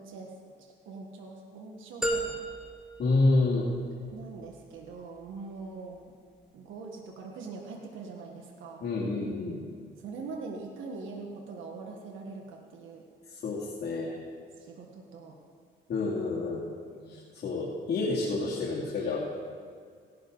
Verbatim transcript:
年長年少なんですけど、もうごじとかろくじには帰ってくるじゃないですか。うん、それまでにいかに家のことが終わらせられるかっていうそうですね。仕事と、うんうんうん。そう、家で仕事してるんですか、じゃあ。